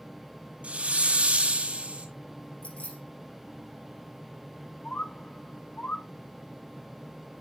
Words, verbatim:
(no speech)